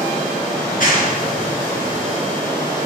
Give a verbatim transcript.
(no speech)